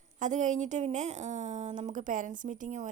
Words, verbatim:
അത് കഴിഞ്ഞിട്ട് പിന്നെ നമുക്ക് പേരൻറ്റ്സ് മീറ്റിംഗ്